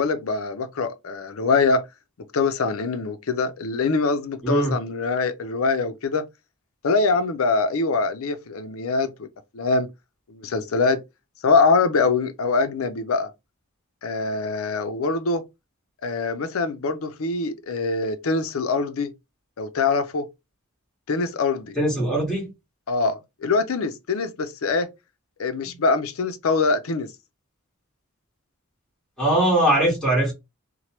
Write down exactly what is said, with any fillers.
باقول لك ب باقرأ آآ رواية مُقتبسة عن anime وكده، الanime قصدي مُقتبس إمم. عن رواي الرواية وكده، فلأ يا عم بقى أيوه ليّا في الأنميات والأفلام والمسلسلات، سواء عربي أو أو أجنبي بقى. آآ وبرضه آآ مثلًا برضه في آآ تنس الأرضي لو تعرفه، تنس أرضي. التنس الأرضي؟ آه، اللي هو تنس، تنس بس إيه، آآ مش بقى مش تنس طاولة لأ تنس. آه عرفته، عرفته.